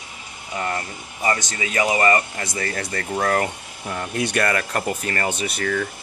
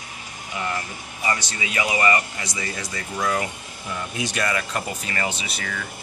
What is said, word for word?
Um, obviously they yellow out as they as they grow. Um, he's got a couple females this year.